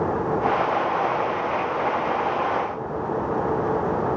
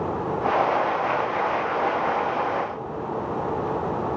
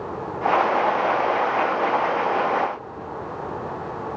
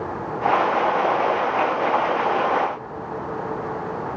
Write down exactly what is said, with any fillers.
(no speech)